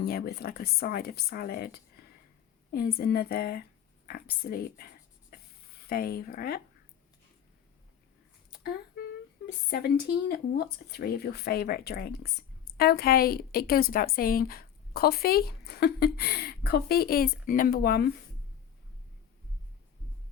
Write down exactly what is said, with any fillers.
yeah, with like a side of salad is another absolute favourite. Um, seventeen, what's three of your favourite drinks? Okay, it goes without saying, coffee. Coffee is number one.